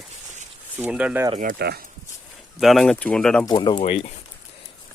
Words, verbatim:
ചൂണ്ടണ്ട ഇറങ്ങാട്ടാ. ഇതാണങ്ങ് ചൂണ്ടയിടാൻ പോണ്ട പോയി.